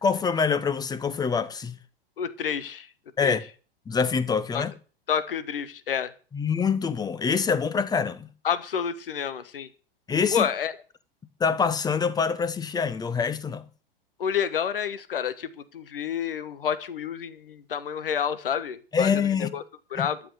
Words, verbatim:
Qual foi o melhor pra você? Qual foi o ápice? O três. O três. É, Desafio em Tóquio, né? Tokyo Drift, é. Muito bom. Esse é bom pra caramba. Absolute Cinema, sim. Esse Pô, é... tá passando, eu paro pra assistir ainda. O resto, não. O legal era isso, cara. Tipo, tu vê o Hot Wheels em tamanho real, sabe? Fazendo é... um negócio brabo.